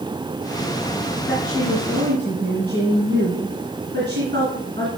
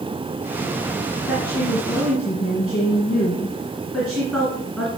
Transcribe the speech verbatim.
that she was going to give Jane knew, but she felt